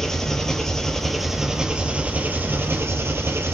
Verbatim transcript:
(no speech)